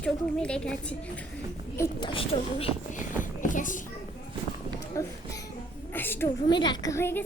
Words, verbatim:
রুমে রেখে আছি, এই স্টোর রুমে রেখে আসি। স্টোর রুমে রাখা হয়ে গেছে।